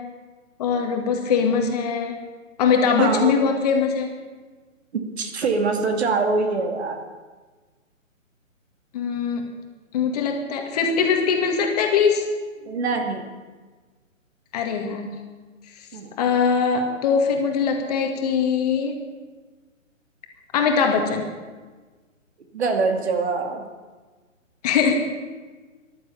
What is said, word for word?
और बहुत फेमस है। अमिताभ बच्चन भी हाँ, बहुत फेमस है। फेमस तो चारों ही है यार। हम्म, मुझे लगता है फिफ्टी फिफ्टी मिल सकता है प्लीज। नहीं। अरे यार। अ, तो फिर मुझे लगता है कि अमिताभ बच्चन। गलत जवाब।